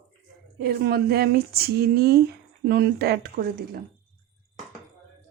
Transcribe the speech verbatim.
এর মধ্যে আমি চিনি নুনটা অ্যাড করে দিলাম।